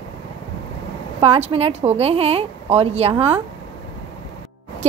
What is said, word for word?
पाँच मिनट हो गए हैं और यहाँ